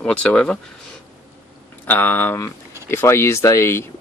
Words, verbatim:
whatsoever. Um, if I used a